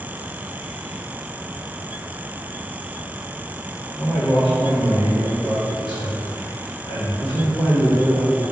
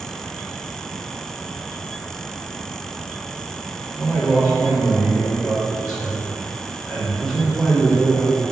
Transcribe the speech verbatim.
When I lost my money, I got upset. And this is why you